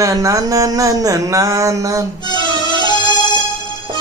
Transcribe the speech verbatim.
na na na na na na